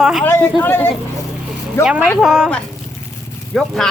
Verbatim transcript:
ยังไม่พอยกขา